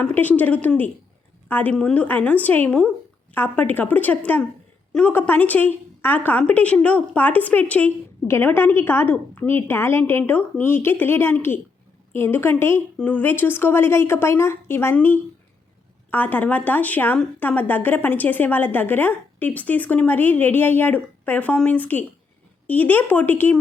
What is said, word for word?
Competition జరుగుతుంది. అది ముందు అనౌన్స్ చేయము, అప్పటికప్పుడు చెప్తాం. నువ్వు ఒక పని చేయి, ఆ కాంపిటీషన్లో పార్టిసిపేట్ చేయి. గెలవటానికి కాదు, నీ టాలెంట్ ఏంటో నీకే తెలియడానికి. ఎందుకంటే నువ్వే చూసుకోవాలిగా ఇకపైన ఇవన్నీ. ఆ తర్వాత శ్యామ్ తమ దగ్గర పనిచేసే వాళ్ళ దగ్గర టిప్స్ తీసుకుని మరీ రెడీ అయ్యాడు పెర్ఫార్మెన్స్కి. ఇదే పోటీకి